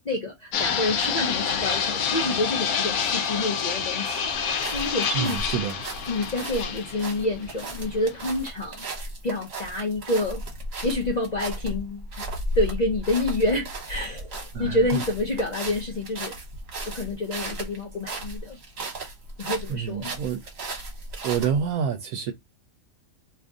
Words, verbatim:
那个两个人吃饭才能吃到一块，其实很多这种有刺激灭绝的东西。如果是你，是的，你在过往的经验中，你觉得通常表达一个，也许对方不爱听的一个你的意愿，你觉得你怎么去表达这件事情？就是我可能觉得有一个地方不满意的，你会怎么说？嗯、我我的话，其实